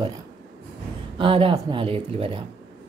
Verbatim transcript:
വരാം, ആരാധനാലയത്തിൽ വരാം.